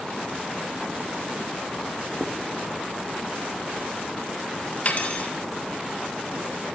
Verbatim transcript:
(no speech)